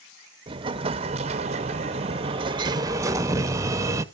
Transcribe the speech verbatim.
(no speech)